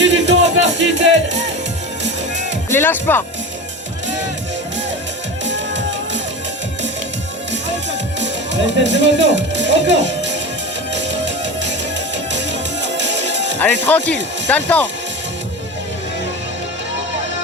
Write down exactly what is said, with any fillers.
Les lâche pas. C'est maintenant. Encore. Allez, tranquille, t'as le temps.